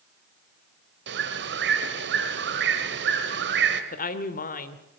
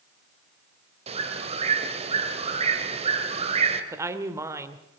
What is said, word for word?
But I knew mine.